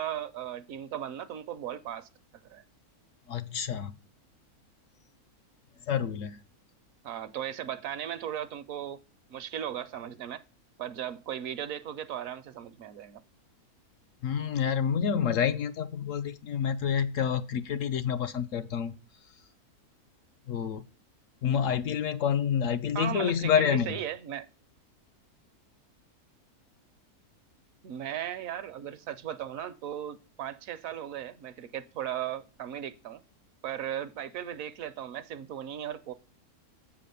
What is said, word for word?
Team का बंदा तुमको बॉल पास कर रहा है। अच्छा, ऐसा रूल है। हाँ, तो ऐसे बताने में थोड़ा तुमको मुश्किल होगा समझने में, पर जब कोई वीडियो देखोगे तो आराम से समझ में आ जाएगा। हम्म यार, मुझे मजा ही नहीं आता फुटबॉल देखने में। मैं तो यार क- क्रिकेट ही देखना पसंद करता हूँ। तो तुम आईपीएल में कौन आईपीएल देख हाँ रहे हो मतलब इस बार क्रिकेट या भी नहीं? सही है। मैं मैं यार अगर सच बताऊं ना तो पाँच छह साल हो गए हैं, मैं क्रिकेट थोड़ा कम ही देखता हूँ। पर आईपीएल में देख लेता हूँ मैं, सिर्फ धोनी और